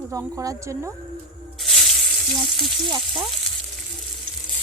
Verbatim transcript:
রং করার জন্য পেঁয়াজ কুচি একটা,